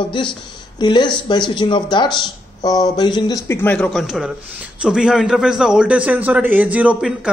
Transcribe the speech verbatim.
of this relays by switching off that uh, by using this PIC microcontroller. So we have interfaced the voltage sensor at A zero pin.